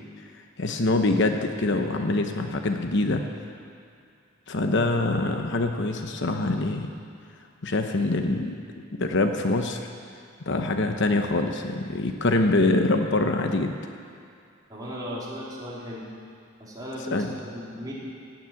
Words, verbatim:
يحس ان هو بيجدد كده وعمال يسمع في حاجات جديدة. فده حاجة كويسة الصراحة يعني. وشايف ان ال- الراب في مصر بقى حاجة تانية خالص، يعني يتقارن براب بره عادي جدا. طب انا لو اسالك سؤال حلو، اسالك اسأل. مثلا مين